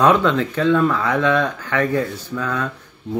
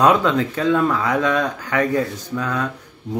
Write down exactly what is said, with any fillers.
النهارده هنتكلم على حاجة اسمها